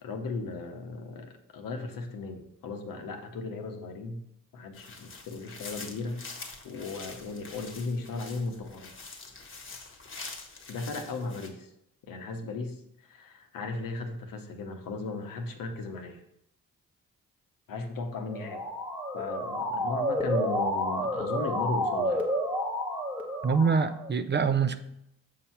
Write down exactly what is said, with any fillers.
الراجل آه، غير فلسفة النادي، خلاص بقى لأ هاتوا لي لعيبة صغيرين ما حدش ما تشتروش لعيبة كبيرة و ون ونبتدي نشتغل عليهم ونطورهم. ده فرق أوي مع باريس، يعني حاسس باريس عارف إن هي خدت نفسها كده، خلاص بقى ما حدش مركّز معايا، ما حدش متوقع منّي حاجة، فنوعًا ما كانوا أظن يقدروا يوصلوا يعني. هما ي- لا هم مش